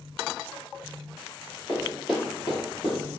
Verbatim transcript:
(no speech)